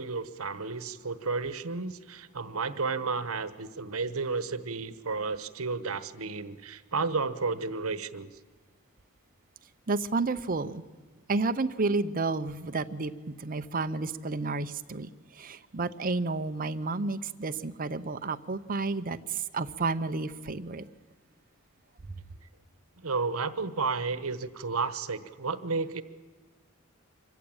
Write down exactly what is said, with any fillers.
your family's food traditions. Uh, my grandma has this amazing recipe for a stew that's been passed on for generations. That's wonderful. I haven't really delved that deep into my family's culinary history, but I know my mom makes this incredible apple pie that's a family favorite. Oh, apple pie is a classic. What make it